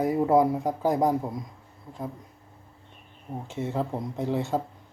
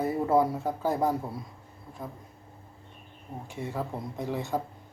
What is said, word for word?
อุดรนะครับใกล้บ้านผมนะครับโอเคครับผมไปเลยครับ